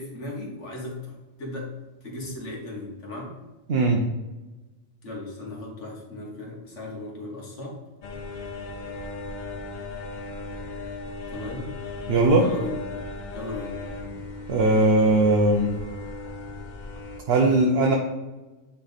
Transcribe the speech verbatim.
في دماغي وعايزك تح- تبدا تجس اللعيب ده مين. تمام. امم يلا استنى احط واحد في دماغي كده بس عارف برضه بيبقى صعب. تمام. يلا يلا. بينا. يلا بينا. أم... هل انا